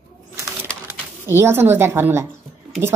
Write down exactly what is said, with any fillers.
He also knows that formula. This